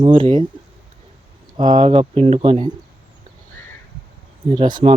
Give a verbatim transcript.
నూరి బాగా పిండుకొని రసం